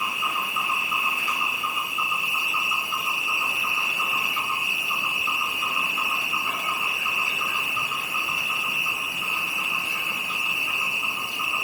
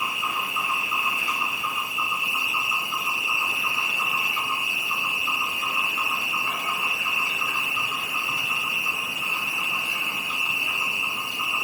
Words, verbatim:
(no speech)